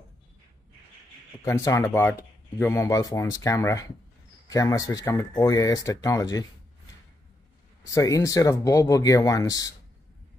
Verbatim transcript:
concerned about your mobile phone's camera, cameras which come with O A S technology. So instead of Bobo Gear ones,